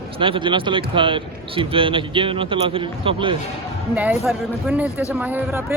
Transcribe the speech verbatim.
Snæfell í næsta leik, það er sínt við en ekki gefin vantarlega fyrir toppliðið? Nei, það eru með Gunnhildi sem hefur verið að